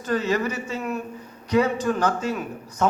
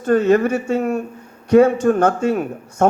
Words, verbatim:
everything came to nothing. Some